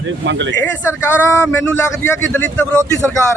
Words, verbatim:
ਮੰਗ ਲਈ। ਇਹ ਸਰਕਾਰਾਂ ਮੈਨੂੰ ਲੱਗਦੀ ਆ ਕਿ ਦਲਿਤ ਵਿਰੋਧੀ ਸਰਕਾਰ